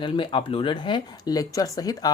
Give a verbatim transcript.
Channel में uploaded है। Lecture सहित